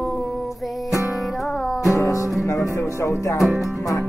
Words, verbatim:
Moving on. Yes, now I feel so down. My